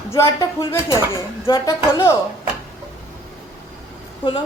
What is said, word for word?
ড্রয়ারটা খুলবে কি আগে? ড্রয়ারটা খোলো, খোলো।